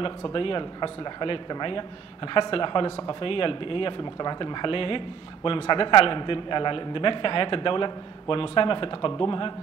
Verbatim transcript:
الاقتصاديه لتحسن الاحوال الاجتماعيه، هنحسن الاحوال الثقافيه البيئيه في المجتمعات المحليه اهي، والمساعدات على الاندماج في حياه الدوله والمساهمه في تقدمها